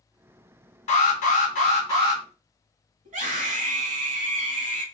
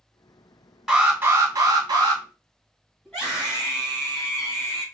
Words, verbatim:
(no speech)